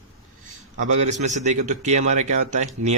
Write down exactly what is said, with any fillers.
अब अगर इसमें से देखें तो के हमारा क्या होता है, नियर